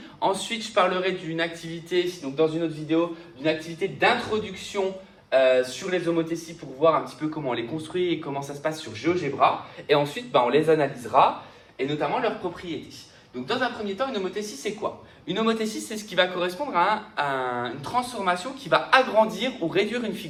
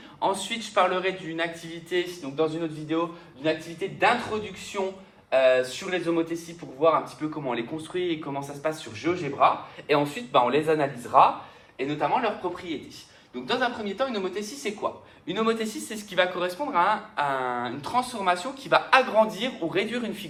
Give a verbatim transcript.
Ensuite, je parlerai d'une activité, donc dans une autre vidéo, d'une activité d'introduction euh, sur les homothéties pour voir un petit peu comment on les construit et comment ça se passe sur GeoGebra. Et ensuite, bah, on les analysera et notamment leurs propriétés. Donc, dans un premier temps, une homothétie, c'est quoi? Une homothétie, c'est ce qui va correspondre à, un, à une transformation qui va agrandir ou réduire une figure.